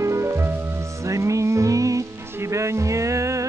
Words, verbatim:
Заменить тебя не